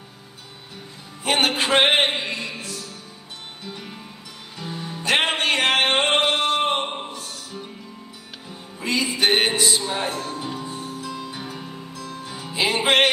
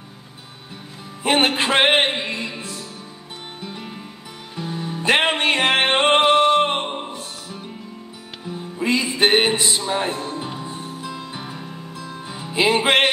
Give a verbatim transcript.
in the crates, down the aisles, wreathed in smiles, engraved